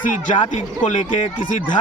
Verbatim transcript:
किसी जाति को लेके, किसी धर्म